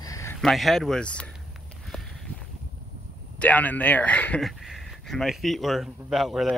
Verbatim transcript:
My head was down in there and my feet were about where they are.